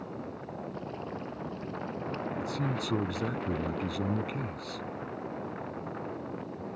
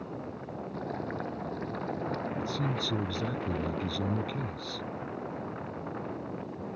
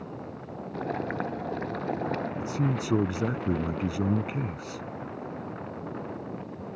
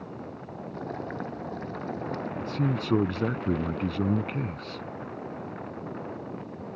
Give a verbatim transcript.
It seemed so exactly like his own case.